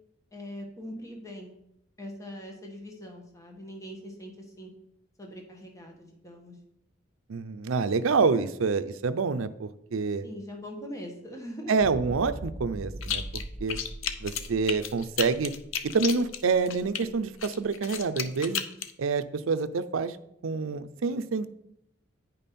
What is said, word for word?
eh, cumprir bem essa essa divisão, sabe. Ninguém se sente, assim, sobrecarregado, digamos. Uhum. Ah, legal, isso é isso é bom, né, porque Sim, já é um bom começo. é um ótimo começo, né, porque você consegue e também não é não é nem questão de ficar sobrecarregado, às vezes, eh, as pessoas até faz com sem sem